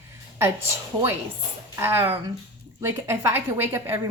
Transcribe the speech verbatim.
a choice. Um, like if I could wake up every